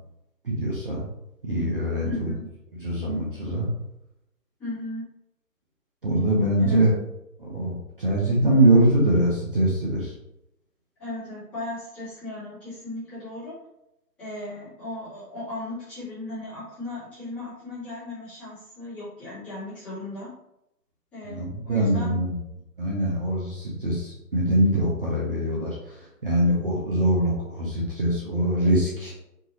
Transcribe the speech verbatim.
gidiyorsa iyi Hı öğrenci hı. ucuz, ucuza mucuza. Hı hı. Burada bence Evet. o tercih ama yorucudur ya, streslidir. Evet, evet, bayağı stresli yani, o kesinlikle doğru. Ee, o o anlık çevirinin hani aklına kelime aklına gelmeme şansı yok, yani gelmek zorunda. Ee, o Yani yüzden o- aynen orada stres nedeniyle o para veriyorlar. Yani o zorluk, o stres, o risk.